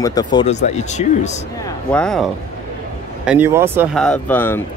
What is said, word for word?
with the photos that you choose. Yeah. Wow. And you also have um,